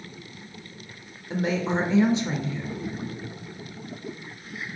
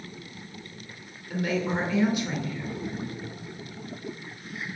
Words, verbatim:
And they are answering you.